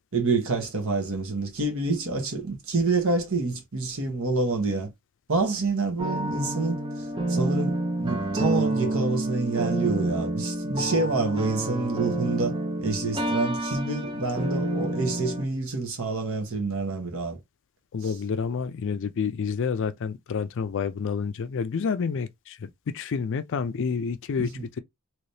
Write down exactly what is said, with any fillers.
Ve birkaç defa izlemişimdir. Kill Bill'i hiç açı... Kill Bill'e karşı değil, hiçbir şey olamadı ya. Bazı şeyler böyle insanın sanırım tam olarak yakalamasını engelliyor ya. Bir, bir şey var bu insanın ruhunda eşleştiren. Kill Bill bende o eşleşmeyi bir türlü sağlamayan filmlerden biri abi. Olabilir ama yine de bir izle zaten Tarantino vibe'ını alınca. Ya güzel bir mekşi. Üç filmi tam iki ve üç bir tık